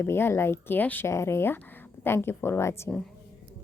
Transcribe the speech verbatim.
ചെയ്യുക, ലൈക്ക് ചെയ്യുക, ഷെയർ ചെയ്യുക. Thank you for watching.